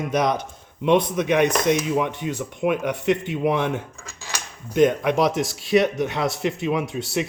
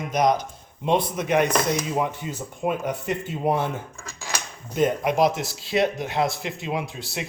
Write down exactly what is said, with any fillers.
that most of the guys say you want to use a point a fifty-one bit. I bought this kit that has fifty-one through sixty.